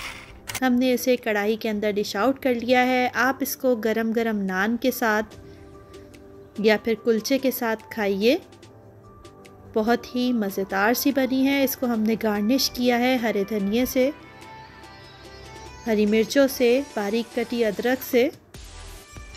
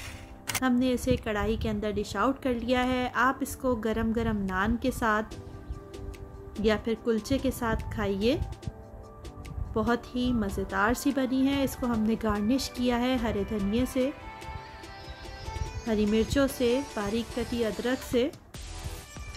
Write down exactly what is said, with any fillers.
हमने इसे कढ़ाई के अंदर डिश आउट कर लिया है। आप इसको गरम गरम नान के साथ या फिर कुलचे के साथ खाइए, बहुत ही मज़ेदार सी बनी है। इसको हमने गार्निश किया है हरे धनिए से, हरी मिर्चों से, बारीक कटी अदरक से।